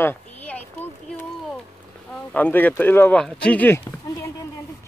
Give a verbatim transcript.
I told you. Oh. Ante kita, ilo ba? Gigi. Ante, ante, ante, ante.